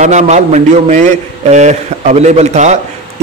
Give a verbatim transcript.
माल मंडियों में अवेलेबल था।